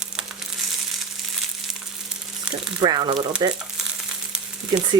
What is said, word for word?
It's going to brown a little bit. You can see